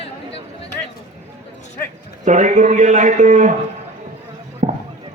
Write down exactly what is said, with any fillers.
चढाई करून गेला आहे तो